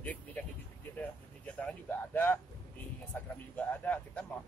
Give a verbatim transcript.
di, di, di, di, di, di media tangan juga ada, di Instagram juga ada. Kita mau